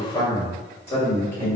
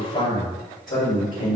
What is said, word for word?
farming suddenly came